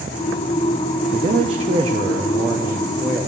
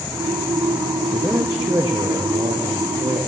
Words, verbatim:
That treasure of ours is great.